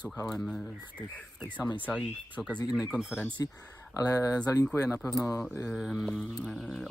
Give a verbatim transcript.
Słuchałem w, tych, w tej samej sali przy okazji innej konferencji, ale zalinkuję na pewno